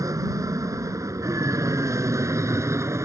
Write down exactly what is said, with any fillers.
(no speech)